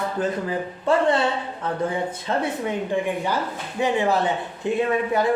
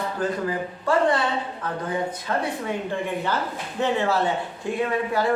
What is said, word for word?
Twelfth में पढ़ रहा है और दो हज़ार छब्बीस में इंटर का एग्ज़ाम देने वाला है। ठीक है मेरे प्यारे